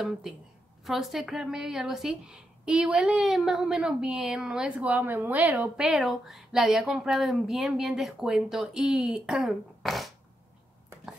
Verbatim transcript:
something, frosted cranberry, algo así. Y huele más o menos bien, no es guau, me muero, pero la había comprado en bien, bien descuento y